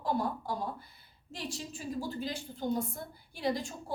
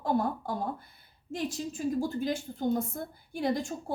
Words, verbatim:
Ama ama niçin? Çünkü bu güneş tutulması yine de çok